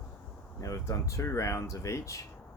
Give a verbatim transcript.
Now we've done two rounds of each.